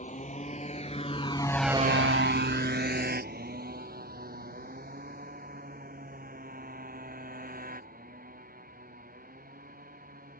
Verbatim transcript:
(no speech)